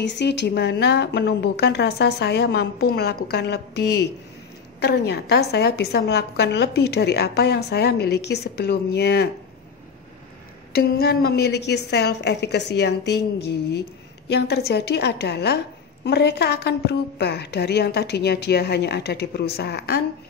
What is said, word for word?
Isi di mana menumbuhkan rasa saya mampu melakukan lebih. Ternyata saya bisa melakukan lebih dari apa yang saya miliki sebelumnya. Dengan memiliki self-efficacy yang tinggi, yang terjadi adalah mereka akan berubah dari yang tadinya dia hanya ada di perusahaan